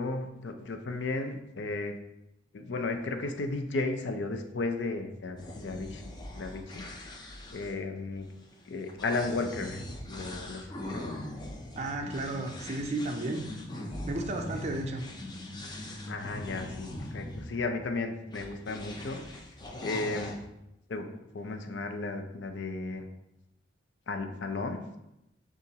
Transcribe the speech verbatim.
yo, yo también, eh, bueno, eh, creo que este D J salió después de, de, de Avicii, de Avicii. Eh, eh, Alan Walker, ¿lo, lo conoces? Ah, claro, sí, sí, también. Me gusta bastante, de hecho. Ah, ya, sí, perfecto. Sí, a mí también me gusta mucho. Eh, te puedo mencionar la, la de Al Alone.